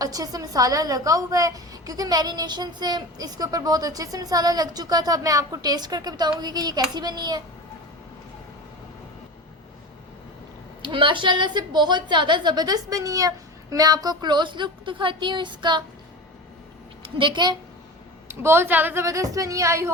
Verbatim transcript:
अच्छे से मसाला लगा हुआ है, क्योंकि मैरिनेशन से इसके ऊपर बहुत अच्छे से मसाला लग चुका था। अब मैं आपको टेस्ट करके बताऊंगी कि ये कैसी बनी है। माशाल्लाह से बहुत ज़्यादा ज़बरदस्त बनी है। मैं आपको क्लोज लुक दिखाती हूँ इसका, देखें बहुत ज़्यादा ज़बरदस्त बनी है। आई